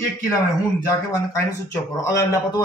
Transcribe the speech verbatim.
एक किला में हूं जाके वन काइने से चोप करो अब अल्लाह पतो